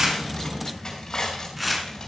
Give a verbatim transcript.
(no speech)